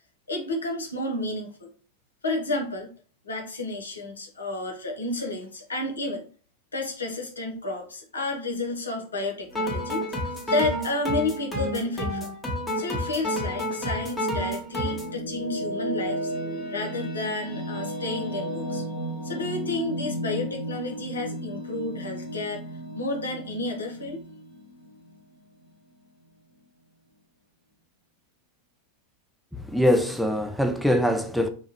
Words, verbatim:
it becomes more meaningful. For example, vaccinations or insulins and even pest resistant crops are results of biotechnology that uh, many people benefit from. So it feels like science directly touching human lives rather than uh, staying in books. So, do you think this biotechnology has improved healthcare more than any other field? Yes, uh, healthcare has developed